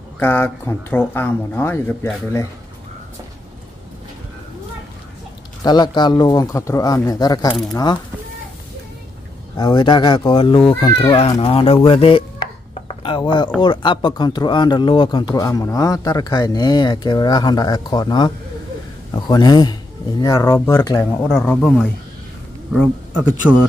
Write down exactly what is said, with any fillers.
ca control arm của nó thì gặp giải được lên ta là ca lô control arm này ta là khai của nó à với ta ca có lô control arm nó đâu về đấy à với all upper control arm và lower control arm của nó ta là khai này cái ra Honda Accord nó ở con này ini rubber klaim, orang rubber mai, rubber kecuali